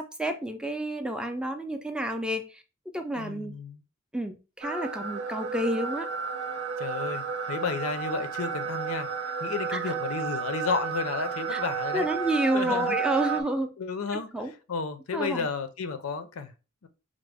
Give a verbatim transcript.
sắp xếp những cái đồ ăn đó nó như thế nào nè. Nói chung là, Ừm. ừm, khá là còng cầu kỳ luôn á. Trời ơi, thấy bày ra như vậy chưa cần ăn nha, nghĩ đến cái việc mà đi rửa, đi dọn thôi là đã thấy vất vả rồi Nó đấy. đã nhiều rồi, ừ, Đúng kinh không? khủng. Ồ, thế bây giờ khi mà có cả